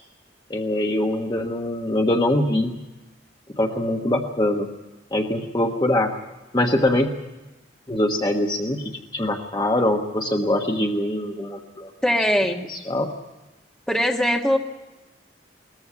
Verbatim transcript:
É, eu ainda não, eu ainda não vi. Eu falo que é muito bacana. Aí tem que procurar. Mas você também usou séries assim que tipo, te marcaram, ou que você gosta de ver em algum momento Tem. especial? Por exemplo,